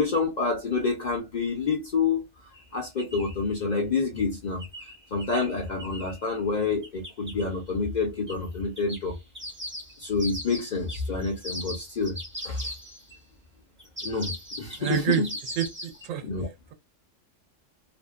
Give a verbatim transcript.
automation part, you know, there can be little aspect of automation like these gates now. Sometimes I can understand why there could be an automated gate or an automated door. So it makes sense to an extent, but still, no, I agree. The safety. no.